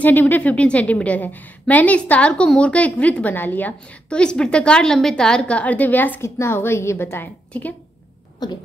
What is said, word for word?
Centimetre पंद्रह centimetre है। मैंने इस तार को मोड़ कर एक वृत्त बना लिया, तो इस वृत्ताकार लंबे तार का अर्धव्यास कितना होगा ये बताएं। ठीक है, ओके।